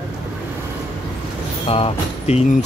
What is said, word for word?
啊，तीन